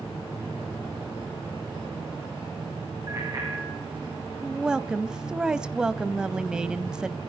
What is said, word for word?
Welcome, thrice welcome, lovely maiden, said